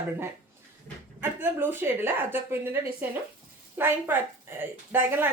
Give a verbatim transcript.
അടുത്തത് ബ്ലൂ ഷെയ്ഡിൽ അജക് പ്രിന്റിൻ്റെ ഡിസൈനും ലൈൻ പാറ്റ് ഡയഗണൽ